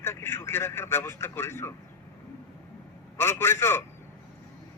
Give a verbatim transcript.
তাকে সুখে রাখার ব্যবস্থা করেছো? বলো করেছো?